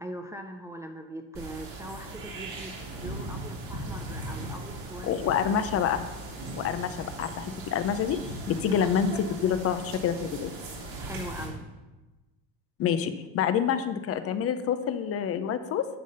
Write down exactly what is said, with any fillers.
أيوه فعلًا هو لمّا بيتشوّح كده بيدّي لون أبيض في أحمر أو أبيض في وِش و و وقرمشة بقى، وقرمشة بقى، عارفة حتّة القرمشة دي بتيجي لمّا أنتِ تدّي له طَشّة كده في البداية. حلو أوي. ماشي، بعدين بقى عشان تك تعملي الصوص ال الwhite sauce